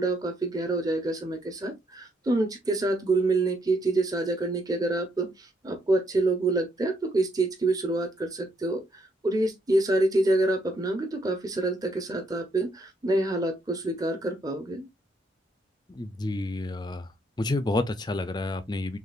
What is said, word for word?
जुड़ाव काफ़ी गहरा हो जाएगा समय के साथ। तो उनके साथ घुल-मिलने की, चीज़ें साझा करने की अगर आप आपको अच्छे लोग वो लगते हैं, तो इस चीज़ की भी शुरुआत कर सकते हो। और ये ये सारी चीज़ें अगर आप अपनाओगे तो काफ़ी सरलता के साथ आप नए हालात को स्वीकार कर पाओगे। जी, अ, मुझे बहुत अच्छा लग रहा है, आपने ये भी